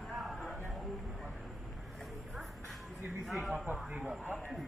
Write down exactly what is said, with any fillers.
Isi-isi apa